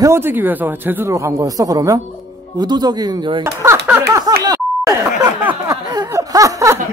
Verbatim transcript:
헤어지기 위해서 제주도로 간 거였어 그러면? 의도적인 여행